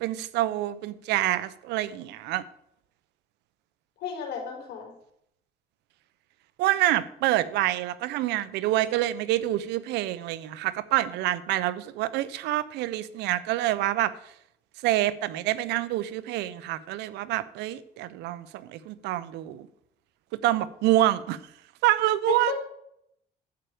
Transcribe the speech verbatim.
เป็นโซลเป็นแจ๊สอะไรอย่างเงี้ยเพลงอะไรบ้างคะอ้วนอ่ะเปิดไว้แล้วก็ทำงานไปด้วยก็เลยไม่ได้ดูชื่อเพลงอะไรอย่างเงี้ยค่ะก็ปล่อยมันรันไปแล้วรู้สึกว่าเอ้ยชอบเพลย์ลิสต์เนี้ยก็เลยว่าแบบเซฟแต่ไม่ได้ไปนั่งดูชื่อเพลงค่ะก็เลยว่าแบบเอ้ยเดี๋ยวลองส่งให้คุณตองดูคุณตองบอกง่วงฟังแล้วง่วง